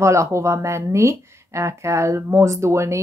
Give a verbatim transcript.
valahova menni, el kell mozdulni,